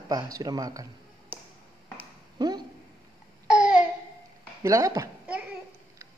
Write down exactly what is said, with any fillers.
Apa? Sudah makan? Hmm? Bilang apa?